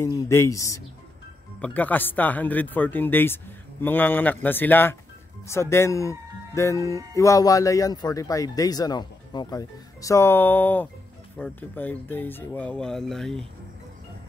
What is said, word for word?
days. Pagkakasta, one hundred fourteen days, manganganak na sila. So then, then iwawala yan, forty-five days, ano? Okay. So, forty-five days, iwawalay.